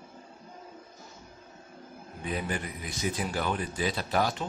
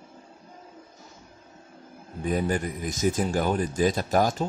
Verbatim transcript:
بيعمل ريسيتنج اهو للداتا بتاعته.